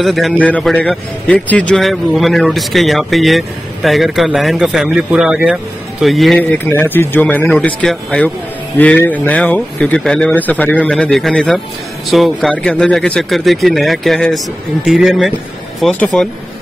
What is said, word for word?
ध्यान देना पड़ेगा। एक चीज जो है वो मैंने नोटिस किया, यहाँ पे ये टाइगर का लायन का फैमिली पूरा आ गया, तो ये एक नया चीज जो मैंने नोटिस किया। आई होप ये नया हो, क्योंकि पहले वाले सफारी में मैंने देखा नहीं था। सो कार के अंदर जाके चेक करते कि नया क्या है इस इंटीरियर में। First of all